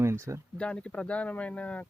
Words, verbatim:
దానికి ప్రధానమైన